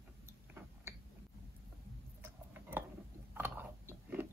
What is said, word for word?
(no speech)